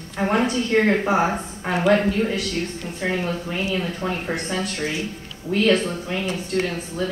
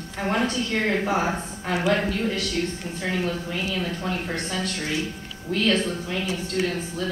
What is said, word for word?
I wanted to hear your thoughts on what new issues concerning Lithuania in the twenty-first century we as Lithuanian students living